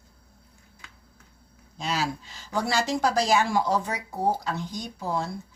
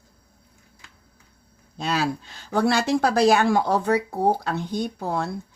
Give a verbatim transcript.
Yan. Huwag nating pabayaang ma-overcook ang hipon